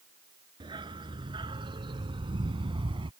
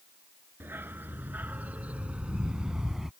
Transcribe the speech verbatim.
(no speech)